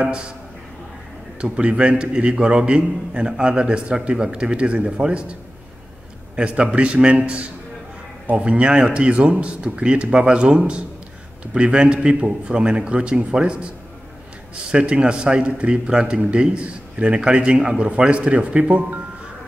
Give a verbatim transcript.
to prevent illegal logging and other destructive activities in the forest, establishment of Nyayo T zones to create buffer zones to prevent people from encroaching forests, setting aside tree planting days and encouraging agroforestry of people